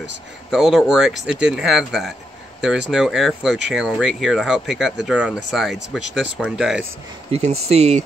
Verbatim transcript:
The older Oryx, it didn't have that. There was no airflow channel right here to help pick up the dirt on the sides, which this one does. You can see